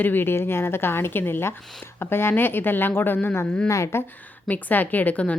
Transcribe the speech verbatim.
ഒരു വീഡിയോയിൽ ഞാനത് കാണിക്കുന്നില്ല. അപ്പോൾ ഞാൻ ഇതെല്ലാം കൂടെ ഒന്ന് നന്നായിട്ട് മിക്സാക്കി എടുക്കുന്നുണ്ട്.